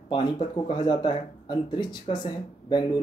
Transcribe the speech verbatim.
पानीपत को कहा जाता है अंतरिक्ष का शहर, बेंगलुरु